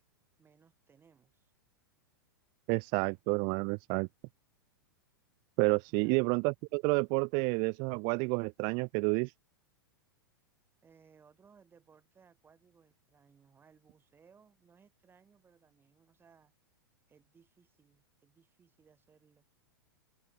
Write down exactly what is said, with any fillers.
menos tenemos. Exacto, hermano, exacto. Pero sí, y de Pero pronto así otro deporte de esos acuáticos extraños que tú dices. eh, otros deportes acuáticos extraños. Ah, el buceo no es extraño, pero también, o sea, es difícil, es difícil hacerlo.